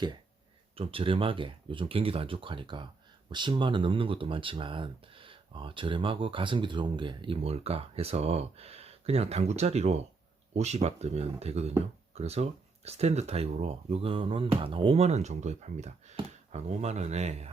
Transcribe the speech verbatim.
적게 좀 저렴하게, 요즘 경기도 안 좋고 하니까 뭐 십만 원 넘는 것도 많지만 어, 저렴하고 가성비도 좋은 게 이 뭘까 해서 그냥 당구짜리로 오십 와트면 되거든요. 그래서 스탠드 타입으로 요거는 한 오만 원 정도에 팝니다. 한 오만 원에